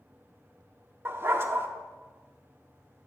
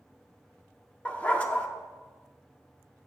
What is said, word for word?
(no speech)